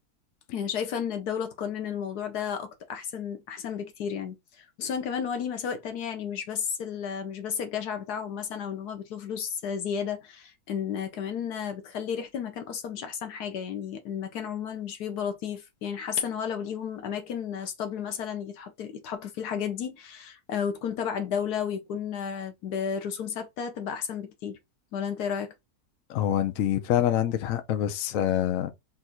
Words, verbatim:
يعني شايفة ان الدولة تقنن الموضوع ده أكتر، احسن احسن بكتير يعني. خصوصا كمان ان هو ليه مساوئ تانية، يعني مش بس ال- مش بس الجشع بتاعهم مثلا، او ان هو بيطلبوا فلوس زيادة. ان كمان بتخلي ريحة المكان اصلا مش احسن حاجة، يعني المكان عموما مش بيبقى لطيف. يعني حاسة ان هو لو ليهم اماكن اسطبل مثلا يتحط يتحط فيه الحاجات دي، آه، وتكون تبع الدولة، ويكون آه، برسوم ثابتة، تبقى احسن بكتير. ولا انت ايه رأيك؟ هو انت فعلا عندك حق، بس